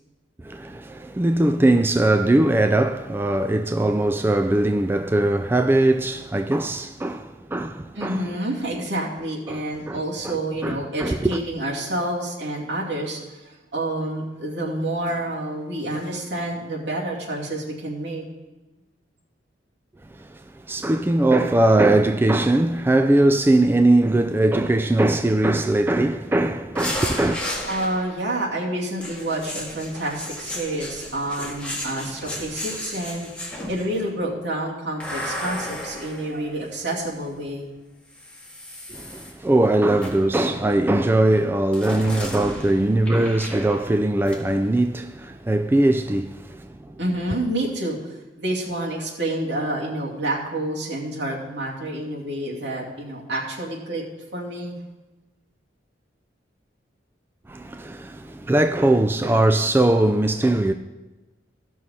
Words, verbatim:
Little things uh, do add up. Uh, it's almost uh, building better habits, I guess. Mm-hmm, exactly. And also, you know, educating ourselves and others. Um, the more uh, we understand, the better choices we can make. Speaking of uh, education, have you seen any good educational series lately? Uh, yeah, I recently watched a fantastic series on astrophysics, and it really broke down complex concepts in a really accessible way. Oh, I love those. I enjoy uh, learning about the universe without feeling like I need a PhD. Mm-hmm, me too. This one explained, uh, you know, black holes and dark matter in a way that, you know, actually clicked for me. Black holes are so mysterious.